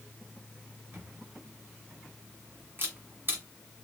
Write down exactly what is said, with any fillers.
(no speech)